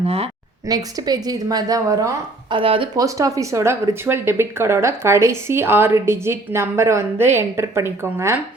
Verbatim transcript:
Next page இது மாதிரி தான் வரும். அதாவது போஸ்ட் ஆஃபீஸோட விர்ச்சுவல் டெபிட் கார்டோட கடைசி ஆறு டிஜிட் நம்பரை வந்து என்டர் பண்ணிக்கோங்க.